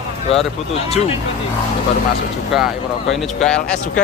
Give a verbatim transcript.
dua ribu tujuh. Ini baru masuk juga Imerogo, ini juga L S juga.